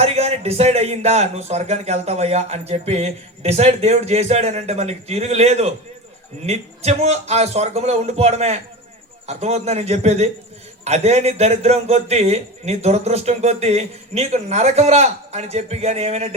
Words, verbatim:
కానీ డిసైడ్ అయ్యిందా నువ్వు స్వర్గానికి వెళ్తావయ్యా అని చెప్పి డిసైడ్ దేవుడు చేశాడు అని అంటే మనకి తిరుగులేదు, నిత్యము ఆ స్వర్గంలో ఉండిపోవడమే. అర్థమవుతుందా నేను చెప్పేది? అదే నీ దరిద్రం కొద్దీ, నీ దురదృష్టం కొద్దీ నీకు నరకం రా అని చెప్పి కానీ ఏమైనా